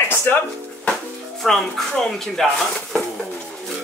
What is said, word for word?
Next up, from Chrome Kendama.